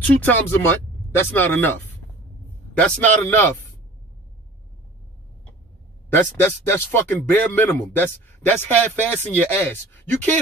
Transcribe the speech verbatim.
two times a month. That's not enough. That's not enough. That's that's that's fucking bare minimum. That's that's half-assing your ass. You can't